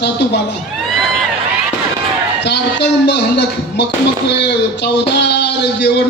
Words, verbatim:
तुम्हाला चारकण महलक मकमक चौदार जेवण